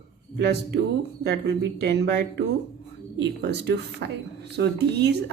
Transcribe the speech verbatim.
plus two, that will be ten by two equals to five. So these